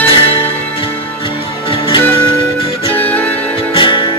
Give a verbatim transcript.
(no speech)